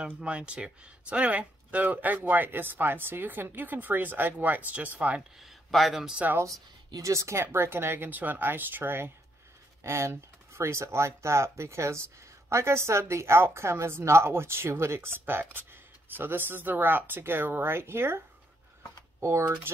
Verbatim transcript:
mine too. So anyway, the egg white is fine. So you can you can freeze egg whites just fine by themselves. You just can't break an egg into an ice tray and freeze it like that, because like I said, the outcome is not what you would expect. So this is the route to go right here, or just